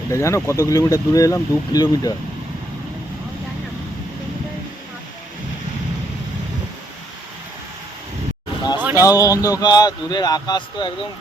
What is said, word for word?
এটা জানো কত কিলোমিটার দূরে এলাম? দু কিলোমিটার। রাস্তাও অন্ধকার, দূরের আকাশ তো একদম